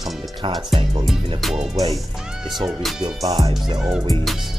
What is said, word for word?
come into contact, or even if we're away, it's always good vibes. They're always